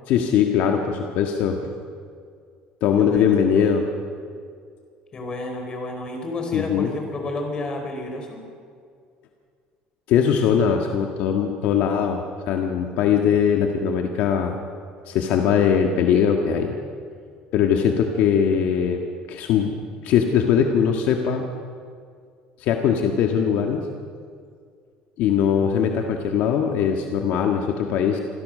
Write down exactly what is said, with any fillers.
Sí, sí, claro, por supuesto. Todo el mundo es bienvenido. Qué bueno, qué bueno. ¿Y tú consideras, por Ujú. ejemplo, Colombia peligroso? Tiene sus zonas, como todo, todo lado. O sea, ningún país de Latinoamérica se salva del peligro que hay. Pero yo siento que, que es un, si es, después de que uno sepa, sea consciente de esos lugares y no se meta a cualquier lado, es normal, es otro país.